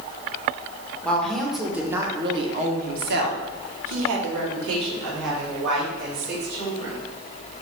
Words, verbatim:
While Hansel did not really own himself, he had the reputation of having a wife and six children.